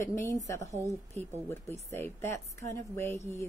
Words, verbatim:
it means that the whole people would be saved. That's kind of where he